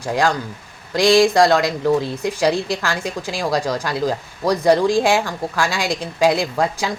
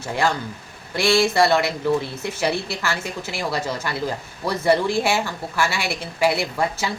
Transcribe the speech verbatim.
Jayam, praise the Lord and glory. सिर्फ शरीर के खाने से कुछ नहीं होगा चर्च, हालेलुया। वो ज़रूरी है, हमको खाना है, लेकिन पहले वचन